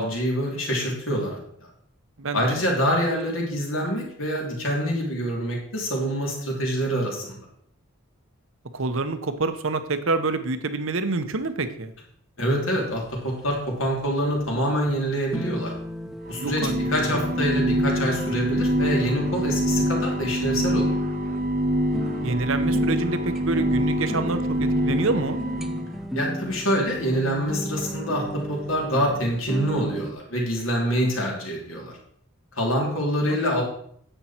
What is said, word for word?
Avcıyı böyle şaşırtıyorlar. Ben de Ayrıca dar yerlere gizlenmek veya dikenli gibi görünmek de savunma stratejileri arasında. o kollarını koparıp sonra tekrar böyle büyütebilmeleri mümkün mü peki? Evet, evet, ahtapotlar kopan kollarını tamamen yenileyebiliyorlar. Bu süreç Yok birkaç artık. hafta ile birkaç ay sürebilir ve yeni kol eskisi kadar da işlevsel olur. Yenilenme sürecinde peki böyle günlük yaşamları çok etkileniyor mu? Yani tabii şöyle, yenilenme sırasında ahtapotlar daha temkinli oluyorlar ve gizlenmeyi tercih ediyorlar. Kalan kollarıyla